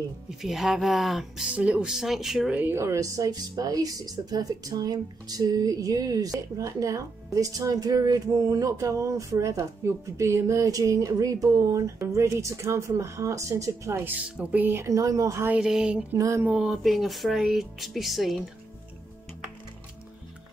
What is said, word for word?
If you have a little sanctuary or a safe space, it's the perfect time to use it right now. This time period will not go on forever. You'll be emerging, reborn, and ready to come from a heart-centered place. There'll be no more hiding, no more being afraid to be seen.